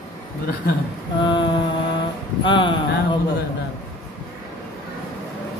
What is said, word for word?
Uh, ah, nah, oh, bentar, bentar.